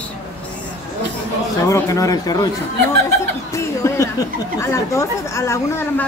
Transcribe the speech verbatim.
Seguro que no era el terrucho. No, ese pitillo era. A las doce, a la una de la mañana.